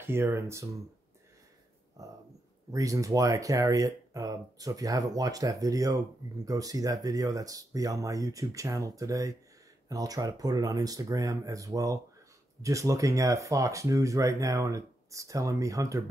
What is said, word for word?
here and some um, reasons why I carry it. Um, so if you haven't watched that video, you can go see that video. That's be on my YouTube channel today, and I'll try to put it on Instagram as well. Just looking at Fox News right now, and it's telling me Hunter